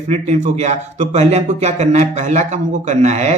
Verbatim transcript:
Definite tense हो गया। तो पहले हमको क्या करना है, पहला काम हमको करना है